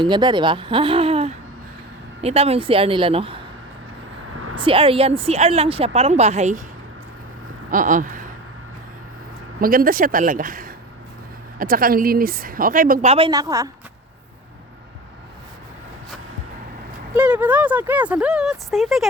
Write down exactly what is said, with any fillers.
Ang ganda, di ba? Kita mo yung C R nila, no? C R yan. C R lang siya. Parang bahay. Oo. Maganda siya talaga. At saka ang linis. Okay, magbabay na ako, ha? Lilipit ako sa Kuya. Salud! Stay taken.